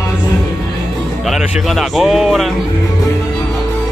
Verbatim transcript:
Galera chegando agora.